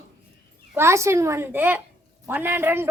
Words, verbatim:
Question வந்து one hundred